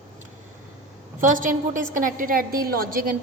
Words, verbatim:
First input is connected at the logic input